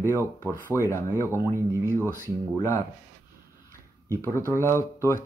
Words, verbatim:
veo por fuera, me veo como un individuo singular. Y por otro lado, todo